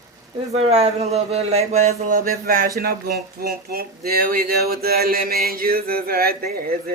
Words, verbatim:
It's arriving a little bit late, but it's a little bit fast, you know. Boom, boom, boom. There we go with the lemon juice. It's right there. It's